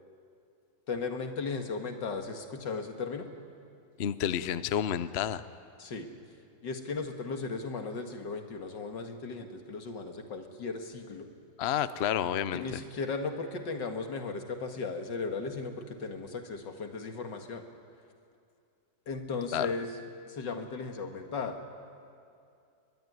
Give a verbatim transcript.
tener una inteligencia aumentada. ¿Sí has escuchado ese término? Inteligencia aumentada. Sí. Y es que nosotros los seres humanos del siglo veintiuno somos más inteligentes que los humanos de cualquier siglo. Ah, claro, Y ni obviamente. siquiera no porque tengamos mejores capacidades cerebrales, sino porque tenemos acceso a fuentes de información. Claro. Entonces, se llama inteligencia aumentada.